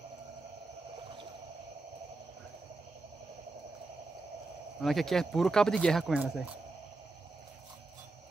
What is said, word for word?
Olha que aqui é puro cabo de guerra com elas, velho.